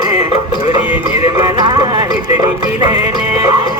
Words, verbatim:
निर्मला इतनी लेने